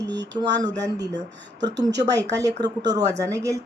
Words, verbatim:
दिली किंवा अनुदान दिलं तर तुमची बायका लेकरं कुठं रोजाने गेल